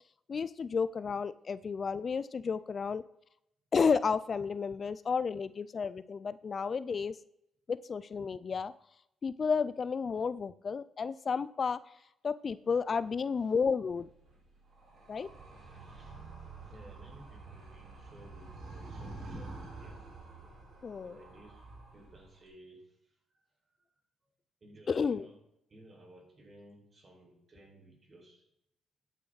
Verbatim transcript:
We used to joke around everyone. We used to joke around our family members or relatives or everything. But nowadays, with social media, people are becoming more vocal, and some part of people are being more rude, right? Yeah, many people being so rude on social media. Hmm. By this, you can say you just you know you know about even some trend videos